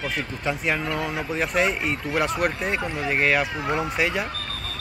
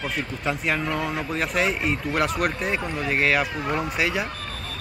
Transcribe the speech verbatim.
Por circunstancias no, no podía ser y tuve la suerte cuando llegué a Fútbol Once ya